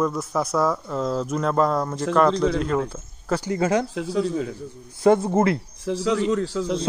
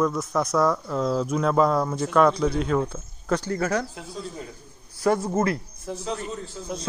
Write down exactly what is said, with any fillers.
जबरदस्त असा जुन्या बा म्हणजे काळातलं जे हे होतं. कसली घडण? सजगुडी. सजगुडी सजगुडी